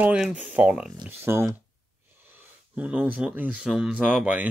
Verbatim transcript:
Fallen, so who knows what these films are by.